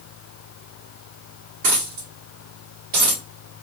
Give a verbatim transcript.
(no speech)